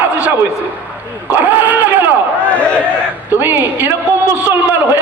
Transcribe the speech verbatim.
হিসাব হয়েছে কথা বলেন না কেন? তুমি এরকম মুসলমান হয়ে